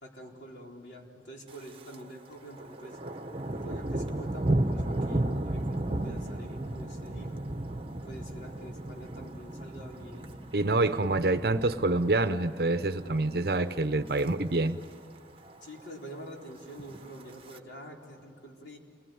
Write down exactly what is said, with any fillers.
acá en Colombia. Entonces por eso también le compré, porque pues todavía que se cuesta mucho aquí y me voy a salir en este libro. Pues será que en España también salga bien. Y no, y como allá hay tantos colombianos, entonces eso también se sabe que les va a ir muy bien. Sí, que les va a llamar la atención y un colombiano por allá, que rico el free.